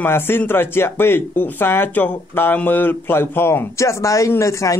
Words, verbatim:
mà xin trò chẹt bịch ụ xa cho đa mơ phơi phong chết đấy nơi ngày